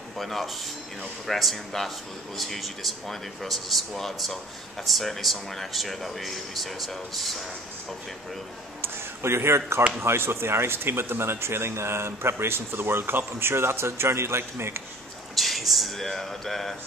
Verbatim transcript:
by not, you know, progressing in that was, was hugely disappointing for us as a squad. So that's certainly somewhere next year that we, we see ourselves um, hopefully improving. Well, you're here at Carton House with the Irish team at the minute, training and preparation for the World Cup. I'm sure that's a journey you'd like to make. Jesus, yeah, I'd, uh,